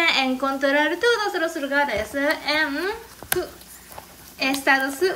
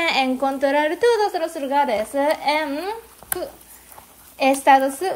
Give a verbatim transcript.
encontrar todos los lugares en Estados